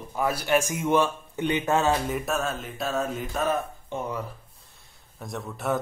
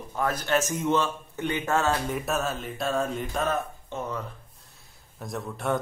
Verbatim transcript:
आज ऐसे ही हुआ, लेटा रहा लेटा रहा लेटा रहा लेटा रहा और जब उठा